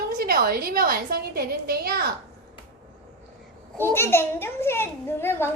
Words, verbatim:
냉동실에 얼리면 완성이 되는데요. 이제 냉동실에 넣으면